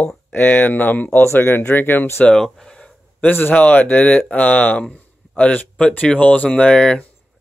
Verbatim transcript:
and I'm also going to drink them. So this is how I did it. Um, I just put two holes in there,